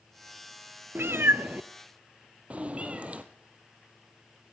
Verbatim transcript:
(no speech)